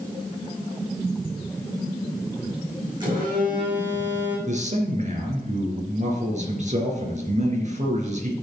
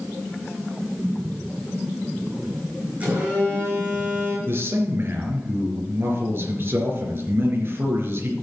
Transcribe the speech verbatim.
The same man who muffles himself in as many furs as he